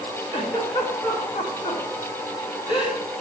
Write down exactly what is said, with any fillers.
(no speech)